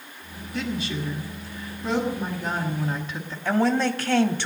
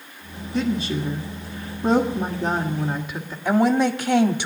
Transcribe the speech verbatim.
Didn't shoot her. Broke my gun when I took that. And when they came